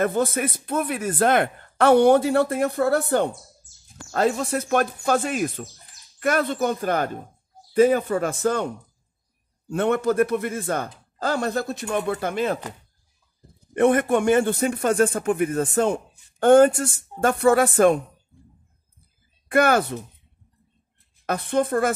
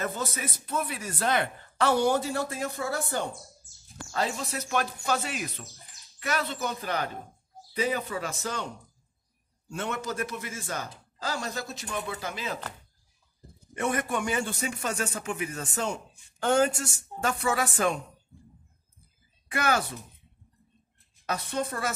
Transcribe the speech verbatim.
é vocês pulverizar aonde não tem a floração. Aí vocês podem fazer isso. Caso contrário, tenha floração, não é poder pulverizar. Ah, mas vai continuar o abortamento? Eu recomendo sempre fazer essa pulverização antes da floração. Caso a sua floração